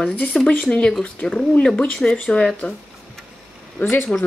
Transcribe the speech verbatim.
Здесь обычный леговский руль, обычное все это. Здесь можно